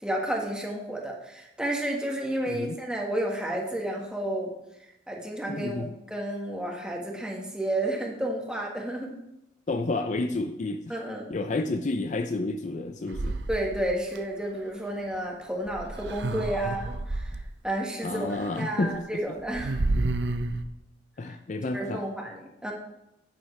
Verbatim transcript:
比较靠近生活的。但是就是因为嗯现在我有孩子，然后呃，经常跟我嗯，跟我孩子看一些动画的。动画为主，以嗯嗯，有孩子就以孩子为主的，是不是？对对是，就比如说那个《头脑特工队》啊，嗯，《狮子王》啊，呀这种的，没就是办法。动画里，嗯。